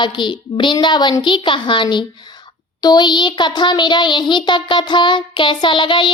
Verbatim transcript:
की वृंदावन की कहानी। तो ये कथा मेरा यहीं तक का था। कैसा लगा ये